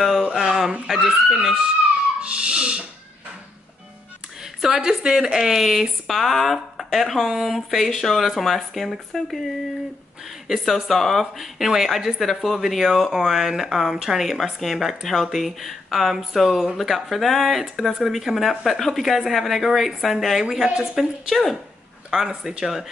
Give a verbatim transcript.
So um, I just finished. Shh. So I just did a spa at home facial. That's why my skin looks so good. It's so soft. Anyway, I just did a full video on um, trying to get my skin back to healthy. Um, so look out for that. That's gonna be coming up. But hope you guys are having a great Sunday. We have just been chilling, honestly chilling.